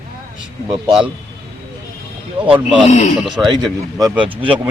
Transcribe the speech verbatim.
পাল और सदस्यরা এই যে পূজা